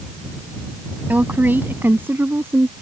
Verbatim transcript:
It will create a considerable